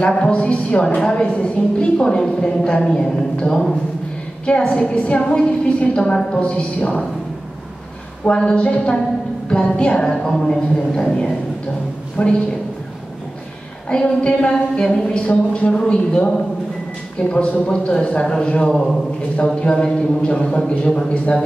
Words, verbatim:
La posición a veces implica un enfrentamiento que hace que sea muy difícil tomar posición cuando ya están planteadas como un enfrentamiento. Por ejemplo, hay un tema que a mí me hizo mucho ruido, que por supuesto desarrolló exhaustivamente y mucho mejor que yo porque sabe